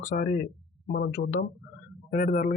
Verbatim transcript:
ఒకసారి మనం చూద్దాం. వెనటి ధరలు